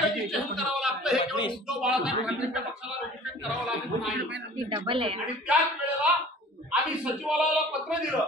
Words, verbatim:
Registration करावं लागतं हे केवळ उद्धव बाळासाहेब ठाकरेंच्या पक्षाला रजिस्ट्रेशन करावं लागत नाही. आणि त्याच वेळेला आम्ही सचिवालयाला पत्र दिलं